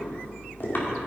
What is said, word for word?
(no speech)